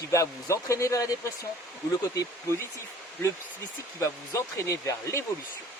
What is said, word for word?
qui va vous entraîner vers la dépression, ou le côté positif, le mystique qui va vous entraîner vers l'évolution.